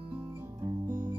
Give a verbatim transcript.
(no speech)